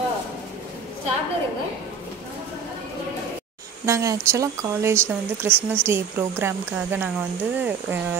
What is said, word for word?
நாங்கள் ஆக்சுவலாக காலேஜில் வந்து கிறிஸ்மஸ் டே ப்ரோக்ராம்க்காக நாங்கள் வந்து